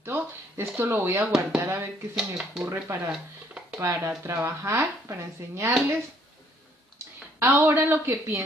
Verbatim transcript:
Esto lo voy a guardar a ver qué se me ocurre para, para trabajar, para enseñarles. Ahora lo que pienso